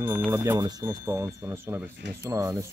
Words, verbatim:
Non, non abbiamo nessuno sponsor, nessuna persona, nessuna, nessuna